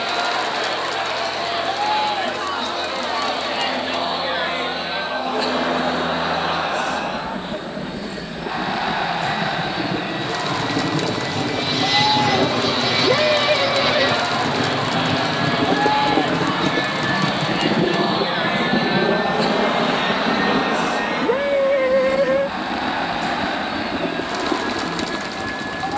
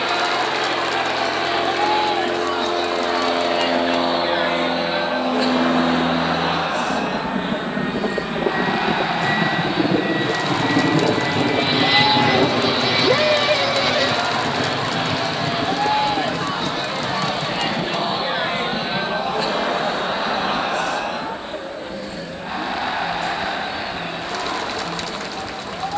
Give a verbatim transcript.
(no speech)